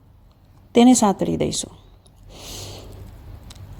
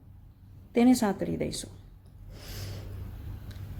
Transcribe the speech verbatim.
તેને સાંતળી દઈશું.